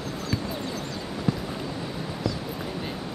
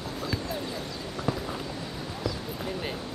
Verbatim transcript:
(no speech)